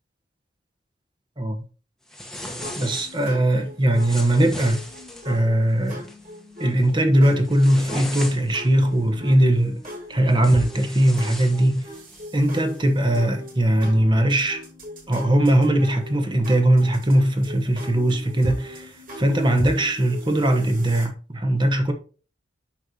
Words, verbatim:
اه بس آه يعني لما نبقى آه الإنتاج دلوقتي كله في إيد تركي آل الشيخ وفي إيد الهيئة العامة للترفيه والحاجات دي، أنت بتبقى يعني معلش، هم هم اللي بيتحكموا في الإنتاج، هم اللي بيتحكموا في, في, في الفلوس في كده. فأنت ما عندكش القدرة على الإبداع، ما عندكش قدرة.